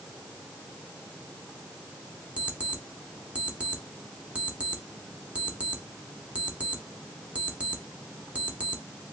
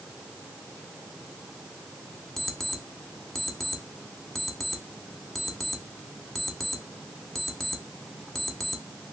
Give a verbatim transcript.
(no speech)